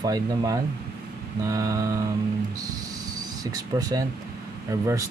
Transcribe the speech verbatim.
five naman na six percent, reverse